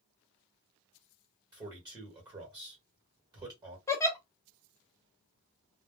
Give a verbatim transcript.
forty-two across. Put on.